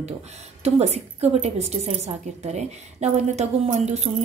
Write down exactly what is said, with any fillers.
ತುಂಬ ಸಿಕ್ಕಾಪಟ್ಟೆ ಪೆಸ್ಟಿಸೈಡ್ಸ್ ಹಾಕಿರ್ತಾರೆ. ನಾವು ಅದನ್ನ ತಗೊಂಬಂದು ಸುಮ್ಮನೆ